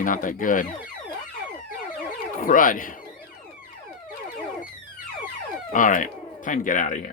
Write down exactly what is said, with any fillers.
not that good. Crud. Alright, time to get out of here.